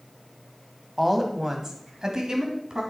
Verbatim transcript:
All at once, at the imminent proximity